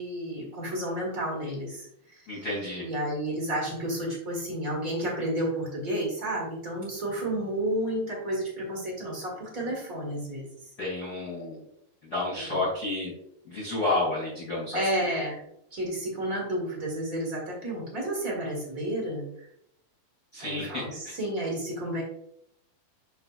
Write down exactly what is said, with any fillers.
confusão mental neles. Entendi. E aí eles acham que eu sou, tipo assim, alguém que aprendeu português, sabe. Então não sofro muita coisa de preconceito não, só por telefone às vezes. Tem um dá um É. choque visual ali, digamos assim. É, que eles ficam na dúvida, às vezes eles até perguntam: "Mas você é brasileira?" Aí eu Sim. falo: "Sim", aí eles ficam bem